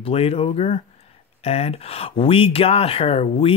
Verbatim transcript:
Blade Ogre, and we got her. We